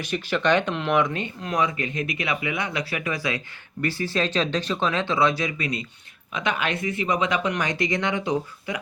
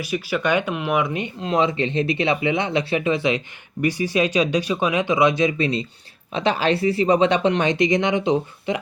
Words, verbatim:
शिक्षक आहेत Morny Morkel, हे देखील आपल्याला लक्षात ठेवायचं आहे. बी सी सी आयचे अध्यक्ष कोण आहेत? Roger penny. आता आय सी सी बाबत आपण माहिती घेणार होतो. तर